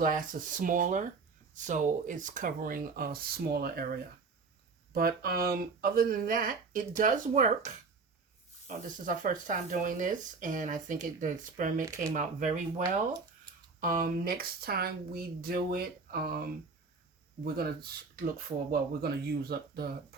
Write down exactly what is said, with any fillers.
glass is smaller, so it's covering a smaller area. But um, other than that, it does work. Uh, this is our first time doing this, and I think it, the experiment came out very well. Um, next time we do it, um, we're going to look for, well, we're going to use up the